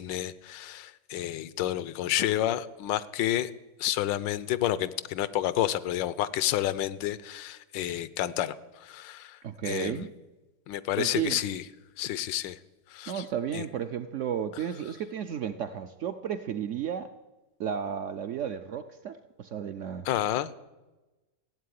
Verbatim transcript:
eh, y todo lo que conlleva, más que solamente, bueno, que, que no es poca cosa, pero digamos, más que solamente eh, cantar. Ok. Eh, me Sí, parece que sí. sí, sí, sí, sí. No, está bien, por Eh, ejemplo, tiene su- es que tiene sus ventajas. Yo preferiría la, la vida de rockstar, o sea, de la, ah,